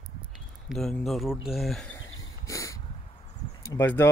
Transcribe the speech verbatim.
doing the route there. But the